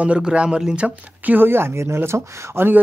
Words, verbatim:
Grammar लिन्छ के हो यो हामी हेर्न लाग्छौँ। अनि